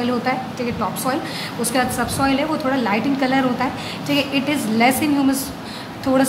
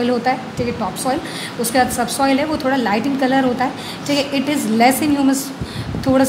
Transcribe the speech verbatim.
होता है, ठीक है, टॉप सॉइल। उसके बाद सब सॉइल है वो थोड़ा लाइट इन कलर होता है, ठीक है, it is less in humus, थोड़ा